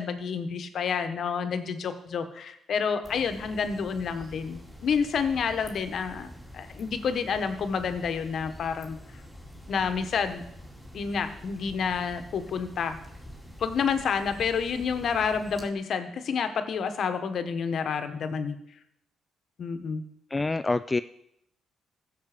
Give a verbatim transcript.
Mag-i-English pa 'yan 'no, nagjo-joke-joke. Pero ayun, hanggang doon lang din. Minsan nga lang din, ah, ah, hindi ko din alam kung maganda 'yun na parang na minsan, 'yun nga, hindi na pupunta. 'Wag naman sana, pero 'yun yung nararamdaman minsan. Kasi nga pati yung asawa ko gano'n yung nararamdaman, eh. Mm. Hmm, okey.